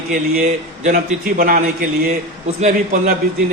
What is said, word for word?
के लिए, जन्मतिथि बनाने के लिए, उसमें भी पंद्रह बीस दिन